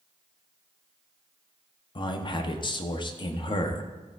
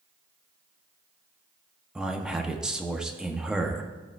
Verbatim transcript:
Crime had its source in her.